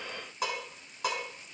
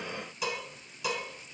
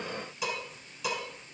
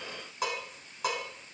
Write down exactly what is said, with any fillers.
(no speech)